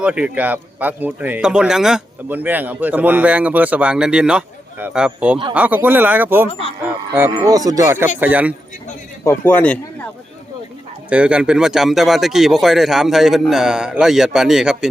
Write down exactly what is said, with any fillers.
ก็ถือกับปักหมุดให้ตำบลยังเหรอตำบลแวงอำเภอตำบลแวงอำเภอสว่างแดนดินเนาะครับผมเอาขอบคุณหลายๆครับผมครับโอ้สุดยอดครับขยันครอบครัวนี่เจอกันเป็นประจำแต่ว่าตะกี้บ่ค่อยได้ถามไทยเพิ่นละเอียดปานนี้ครับ